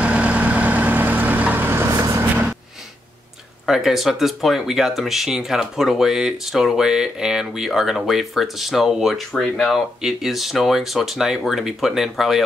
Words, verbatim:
Alright guys, so at this point we got the machine kind of put away, stowed away, and we are going to wait for it to snow, which right now it is snowing. So tonight we're going to be putting in probably